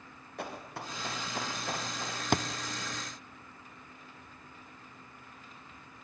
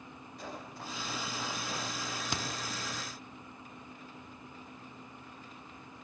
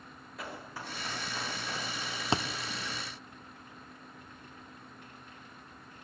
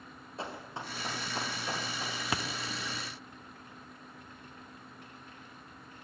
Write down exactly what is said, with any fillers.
(no speech)